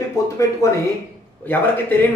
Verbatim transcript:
పొత్తు పెట్టుకొని ఎవరికి తెలియని